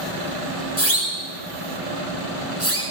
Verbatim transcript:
(no speech)